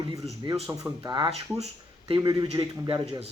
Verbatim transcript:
livros meus, são fantásticos. Tem o meu livro Direito Imobiliário de